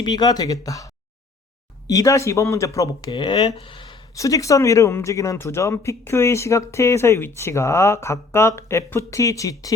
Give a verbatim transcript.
십이가 되겠다. 이 다시 이 번 문제 풀어볼게. 수직선 위를 움직이는 두 점 피큐의 시각 T에서의 위치가 각각 에프티, 지티